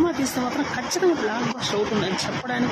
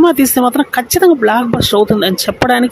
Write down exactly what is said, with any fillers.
cinema తీస్తే మాత్రం ఖచ్చితంగా బ్లాక్ బస్టర్ అవుతుంది అని చెప్పడానికి